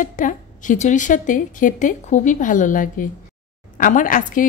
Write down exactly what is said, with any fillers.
একটা খিচুড়ির সাথে খেতে খুবই ভালো লাগে। আমার আজকের